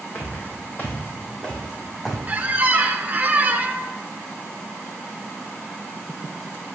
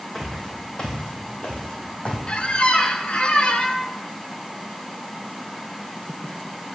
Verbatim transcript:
(no speech)